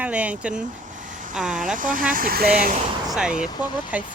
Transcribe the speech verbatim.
ห้าแรงจนอ่าแล้วก็ห้าสิบแรงใส่พวกรถไถ